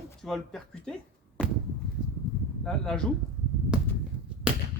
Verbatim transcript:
tu vas le percuter, la, la joue.